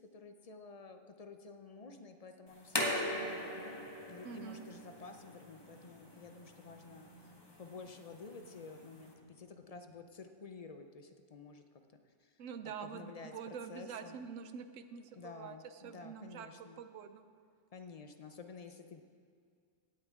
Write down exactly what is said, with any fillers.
Которое тело, которое телу нужно, и поэтому оно mm-hmm. не может даже запасом вернуть. Поэтому я думаю, что важно побольше воды в эти моменты пить. Это как раз будет циркулировать, то есть это поможет как-то ну да, вот воду процессы. Обязательно нужно пить, не забывать, да, особенно да, в жаркую погоду. Конечно, особенно если ты